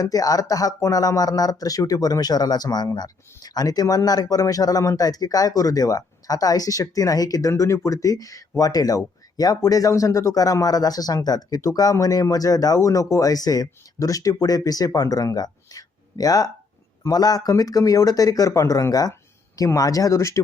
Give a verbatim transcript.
पण ते अर्थ हा कोणाला मारणार तर शेवटी परमेश्वरालाच मारणार. आणि ते म्हणणार परमेश्वराला म्हणतायत की काय करू देवा, आता ऐशी शक्ती नाही की दंडुनी पुरती वाटे लावू. या पुढे जाऊन संत तुकाराम महाराज असं सांगतात की तुका म्हणे मज दावू नको ऐसे दृष्टी पुढे पिसे पांडुरंगा. या मला कमीत कमी एवढं तरी कर पांडुरंगा की माझ्या दृष्टी